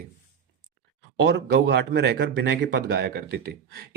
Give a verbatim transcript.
और गऊ घाट में रहकर विनय के पद गाया करते थे।